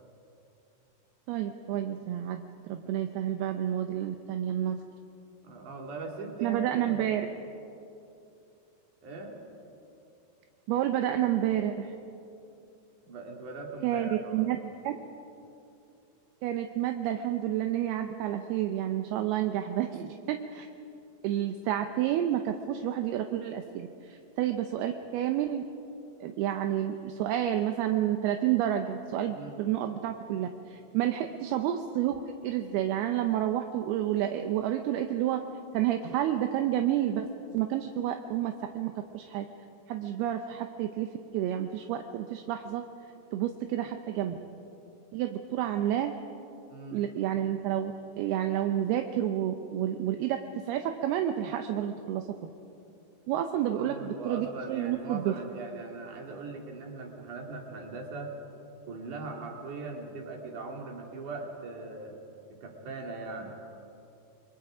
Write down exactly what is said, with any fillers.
طيب كويس يعني عدِّت، ربنا يسهّل بقى بالمواد التانية النظري. آه والله، بس أنتِ إحنا بدأنا يعني امبارح. إيه؟ باقول بدأنا امبارح. ب أنتم بدأتوا كانت امبارح آه. مادة كانت مادة الحمد لله إن هي عدِّت على خير، يعني إن شاء الله أنجح بس الساعتين ما كفّوش الواحد يقرا كل الأسئلة، سايبة سؤال كامل يعني سؤال مثلًا تلاتين درجة، سؤال إمم. بالنُقط بتاعته كلّها، ما لحقتش أبُص هو هيتقري إزاي، يعني أنا لمّا روّحت و ول وقريته لقيت اللي هو كان هيتحل ده كان جميل، بس ما كانش في وقت، هُم الساعتين ما كفّوش حاجة، ما حدش بيعرف حتى يتلفت كده، يعني ما فيش وقت ما فيش لحظة تبُص كده حتى جنبه، هي الدكتورة عاملاه ل إمم. يعني أنت لو يعني لو مذاكر و وال وإيدك تسعفك كمان ما تلحقش برضه تخلّصه كلّه، هو أصلًا ده بيقول لك هو الدكتورة دي أصلًا بتشيل يعني نُص الدفعة. معظم يعني أنا عايز أقول لِك إن إحنا امتحاناتنا في هندسة كلّها حرفيًا بتبقى كده، عُمر ما في وقت كفّانا يعني.